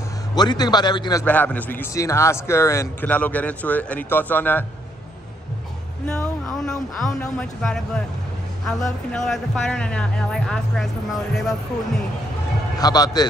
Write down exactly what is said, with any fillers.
What do you think about everything that's been happening this week? You seen Oscar and Canelo get into it. Any thoughts on that? No, I don't know. I don't know much about it, but I love Canelo as a fighter, and I, and I like Oscar as a promoter. They're both cool with me. How about this?